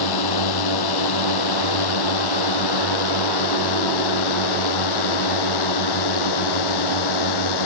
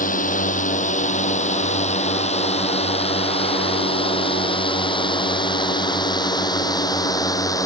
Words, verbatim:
(no speech)